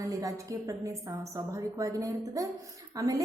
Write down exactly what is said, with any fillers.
ಅಲ್ಲಿ ರಾಜಕೀಯ ಪ್ರಜ್ಞೆ ಸ್ವಾಭಾವಿಕವಾಗಿಯೇ ಇರ್ತದೆ. ಆಮೇಲೆ